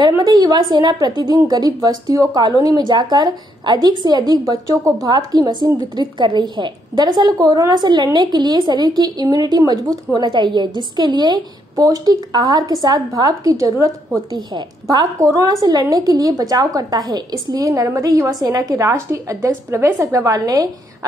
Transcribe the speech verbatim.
नर्मदे युवा सेना प्रतिदिन गरीब बस्तियों कॉलोनी में जाकर अधिक से अधिक बच्चों को भाप की मशीन वितरित कर रही है। दरअसल कोरोना से लड़ने के लिए शरीर की इम्यूनिटी मजबूत होना चाहिए, जिसके लिए पौष्टिक आहार के साथ भाप की जरूरत होती है। भाप कोरोना से लड़ने के लिए बचाव करता है, इसलिए नर्मदे युवा सेना के राष्ट्रीय अध्यक्ष प्रवेश अग्रवाल ने